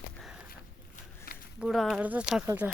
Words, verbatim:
buralarda takıldı.